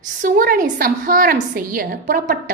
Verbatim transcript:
சூரனை சம்ஹாரம் செய்ய புறப்பட்ட